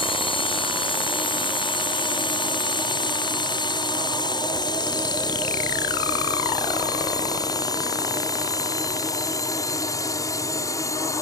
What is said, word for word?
(no speech)